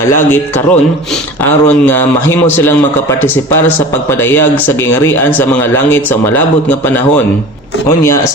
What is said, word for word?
Lagit karon aron nga mahimo silang makapartisipar sa pagpadayag sa gingarian sa mga langit sa malabot nga panahon. Unya